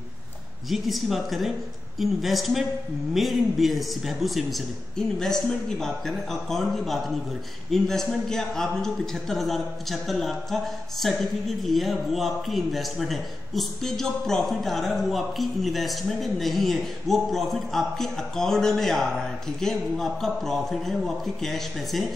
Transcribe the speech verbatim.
ये किसकी बात कर रहे हैं? Investment made in बहबूद saving certificate, investment की बात कर रहे हैं, अकाउंट की बात नहीं कर रहे। इन्वेस्टमेंट क्या? आपने जो पिछहत्तर हजार पिछहत्तर लाख का सर्टिफिकेट लिया है वो आपकी इन्वेस्टमेंट है, उस पे जो प्रॉफिट आ रहा है वो आपकी इन्वेस्टमेंट नहीं है, वो प्रॉफिट आपके अकाउंट में आ रहा है, ठीक है, वो आपका प्रॉफिट है, वो आपके कैश पैसे